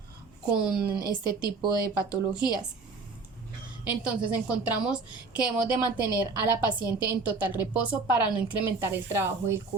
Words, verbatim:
con este tipo de patologías. Entonces encontramos que debemos de mantener a la paciente en total reposo para no incrementar el trabajo del cuerpo.